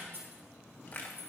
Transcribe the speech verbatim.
(no speech)